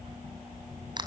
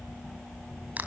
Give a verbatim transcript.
(no speech)